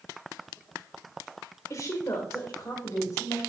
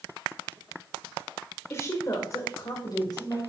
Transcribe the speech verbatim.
If she felt such confidence, she might